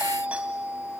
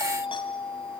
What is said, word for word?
(no speech)